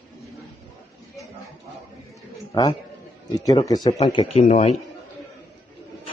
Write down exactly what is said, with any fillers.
¿Ah? Y quiero que sepan que aquí no hay